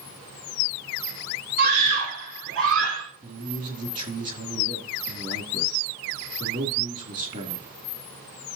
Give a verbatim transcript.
The leaves of the trees hung limp and lifeless, for no breeze was stirring.